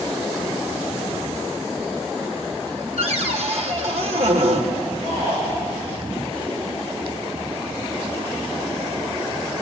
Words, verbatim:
(no speech)